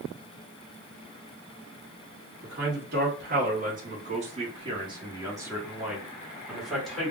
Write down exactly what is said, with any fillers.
A kind of dark pallor lent him a ghostly appearance in the uncertain light, an effect heightened